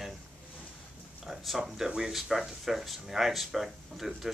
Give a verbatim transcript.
and uh, something that we expect to fix. I mean, I expect that this